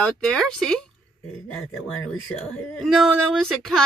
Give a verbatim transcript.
out there, see? Is that the one we saw here? No, that was a kite.